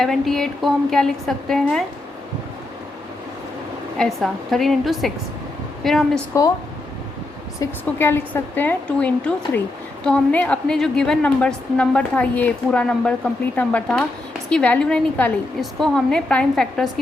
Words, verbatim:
Seventy eight को हम क्या लिख सकते हैं ऐसा, थर्टीन इंटू सिक्स। फिर हम इसको सिक्स को क्या लिख सकते हैं टू इंटू थ्री। तो हमने अपने जो गिवन नंबर नंबर था, ये पूरा नंबर कंप्लीट नंबर था, इसकी वैल्यू नहीं निकाली, इसको हमने प्राइम फैक्टर्स की